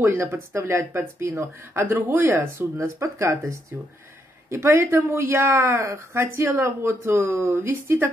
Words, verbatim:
больно подставлять под спину, а другое судно с подкатостью. И поэтому я хотела вот вести такой